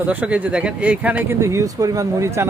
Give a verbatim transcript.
দর্শক এই যে দেখেন এইখানে কিন্তু হিউজ পরিমাণ মুড়ি চানা